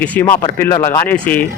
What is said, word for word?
की सीमा पर पिलर लगाने से